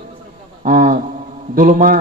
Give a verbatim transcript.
uh, dulu mah